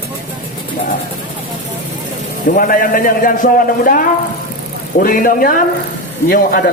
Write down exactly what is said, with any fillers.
Cuma yang nanya jangan sowan muda, uring nongnya nyo ada